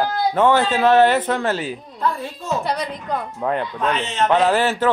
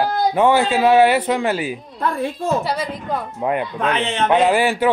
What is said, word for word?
No, es que no haga eso, Emily. Está rico. Sabe rico. Vaya, pues dale. Vaya, para adentro.